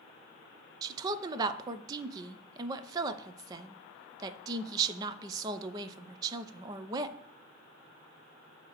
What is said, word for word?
She told them about poor Dinky and what Philip had said, that Dinky should not be sold away from her children or whipped.